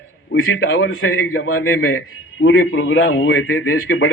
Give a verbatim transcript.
इसी टावर से एक जमाने में पूरे प्रोग्राम हुए थे, देश के बड़े